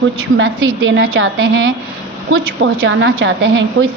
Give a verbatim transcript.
कुछ मैसेज देना चाहते हैं, कुछ पहुंचाना चाहते हैं, कोई